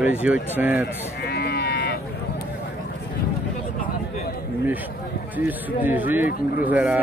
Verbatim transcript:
três mil e oitocentos. Mestiço de G com Cruzeirado.